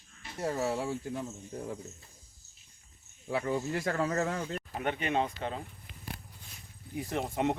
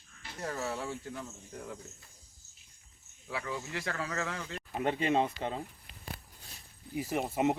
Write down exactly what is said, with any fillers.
అలా ఉంచిందన్నది అంతే కదా. ఇప్పుడు అక్కడ ఓపెన్ చేసి అక్కడ ఉంది కదా ఒకటి. అందరికీ నమస్కారం. ఈ సముఖ